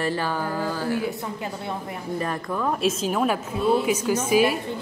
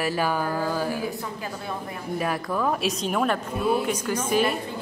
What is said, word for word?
La... Sans cadrer en rien. D'accord. Et sinon, la plus haut, qu'est-ce que c'est?